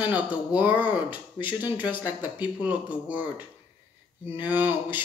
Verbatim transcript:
of the world. We shouldn't dress like the people of the world. No, we should